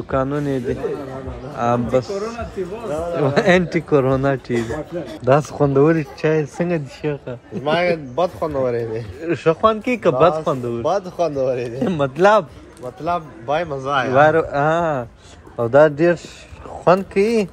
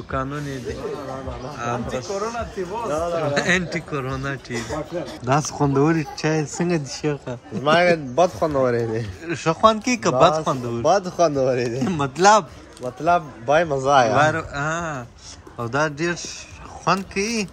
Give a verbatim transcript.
Kanun neydi? Anti corona چیز. داس خوندوري چای څنګه دي شيخه؟ ما بد خوندوري دي. شخوان کې که بد خوندوري؟ بد خوندوري دي. مطلب مطلب بای مزه آیا. ها او دا ډیر خوند کوي